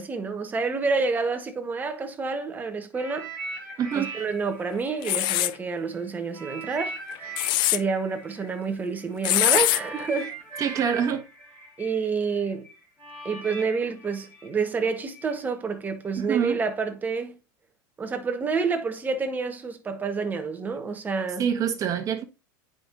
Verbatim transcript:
sí, ¿no? O sea, él hubiera llegado así como de ah, casual a la escuela. Uh-huh. Esto no es nuevo para mí. Yo ya sabía que a los once años iba a entrar. Sería una persona muy feliz y muy amada. Sí, claro. Y, y pues Neville, pues, estaría chistoso porque, pues, uh-huh. Neville aparte... O sea, pues Neville de por sí ya tenía sus papás dañados, ¿no? O sea... Sí, justo. Ya